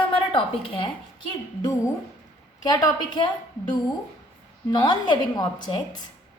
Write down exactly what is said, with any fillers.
हमारा टॉपिक है कि डू, क्या टॉपिक है, डू नॉन लिविंग ऑब्जेक्ट्स